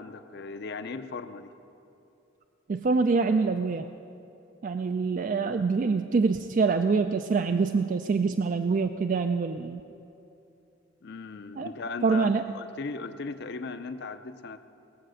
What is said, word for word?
عندك دي يعني ايه الفارما دي؟ الفارما دي هي علم الادويه، يعني اللي بتدرس فيها الادويه وتاثيرها على الجسم وتاثير الجسم على الادويه وكده يعني وال... امم انت انت الفارما لا. قلت لي قلت لي تقريبا ان انت عديت سنة